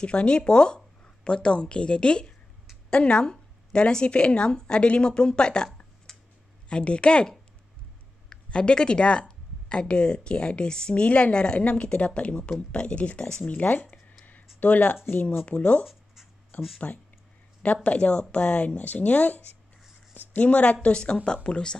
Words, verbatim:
Tiffany po, potong. Okey, jadi enam, dalam sifar enam ada lima puluh empat tak? Ada kan? Ada ke tidak? Ada. Okey, ada sembilan darab enam, kita dapat lima puluh empat. Jadi letak sembilan, tolak lima puluh empat. Dapat jawapan. Maksudnya lima ratus empat puluh satu.